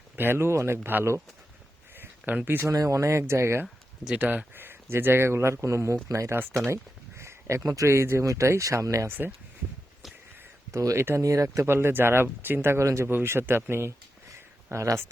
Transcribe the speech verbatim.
Value অনেক ভালো, কারণ পিছনে অনেক জায়গা, যেটা যে জায়গাগুলোর কোনো মুখ নাই, রাস্তা নাই, একমাত্র এই জমিটাই সামনে আছে। তো এটা নিয়ে রাখতে পারলে যারা চিন্তা করেন যে ভবিষ্যতে আপনি রাস্তা